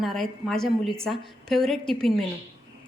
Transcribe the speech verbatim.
आहेत माझ्या मुलीचा फेवरेट टिफिन मेनू.